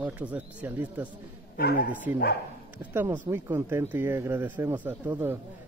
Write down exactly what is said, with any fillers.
otros especialistas en medicina. Estamos muy contentos y agradecemos a todo